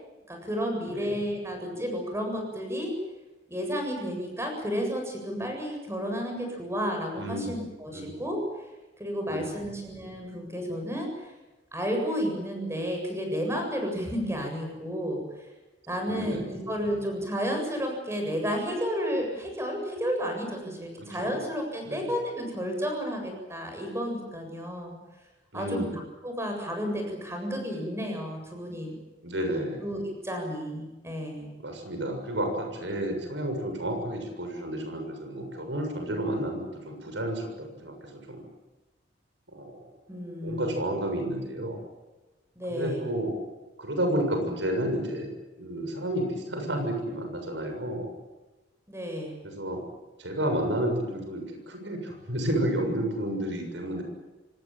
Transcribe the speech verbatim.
그러니까 그런 미래라든지 뭐 그런 것들이 예상이 되니까 그래서 지금 빨리 결혼하는 게 좋아라고 하시는 음. 음. 것이고, 그리고 말씀하시는 분께서는 알고 있는데 그게 내 맘대로 되는 게 아니고 나는 네. 이거를 좀 자연스럽게 내가 해결을 해결? 해결도 아니죠 사실. 이렇게 그쵸. 자연스럽게 때가 네. 되면 결정을 하겠다 이거니깐요. 아 좀 음. 각도가 다른데 그 간극이 있네요, 두 분이 그 네네네. 두 입장이. 예. 맞습니다. 그리고 아까 제 성향을 좀 정확하게 짚어 주셨는데 저는 그래서 뭐 "결혼을 전제로 만나는 것도 좀 부자연스럽다."고 생각해서 좀 어 뭔가 음. 저항감이 있는데요. 근데 네. 또 그러다 보니까 문제는 인제 그 사람이 비슷한 사람들끼리 만나잖아요. 네. 그래서 제가 만나는 분들도 이렇게 크게 결혼할 생각이 없는 분들이기 때문에